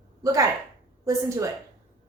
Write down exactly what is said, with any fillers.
Look at it. Listen to it.